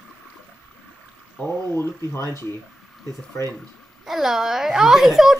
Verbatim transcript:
Oh, look behind you. There's a friend. Hello. Oh, he's all